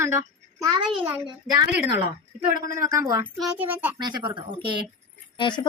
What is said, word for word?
ഉണ്ടോ? രാവിലെ ഇടുന്നുള്ളോ? ഇപ്പൊ ഇവിടെ കൊണ്ടുവന്ന് വെക്കാൻ പോവാ മേശപ്പുറത്ത്. ഓക്കെ, മേശപ്പുറത്ത്